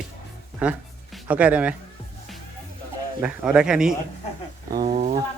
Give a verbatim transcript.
ฮะเข้าใกล้ได้ไหมได้เอาได้แค่นี้อ๋อ